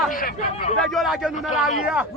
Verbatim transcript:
Nèg yo la gën ñu na la wi